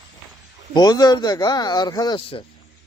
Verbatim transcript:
Boz ördek ha arkadaşlar.